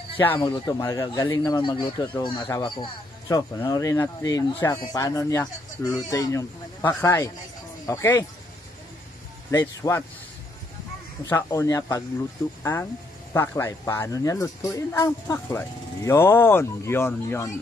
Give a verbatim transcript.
siya magluto. Magaling naman magluto itong asawa ko. So, panoorin natin siya kung paano niya lulutuin yung pakay. Okay? Let's watch kung saan niya pagluto ang paklay. Paano niya lutuin ang paklay? Yon, yon, yon.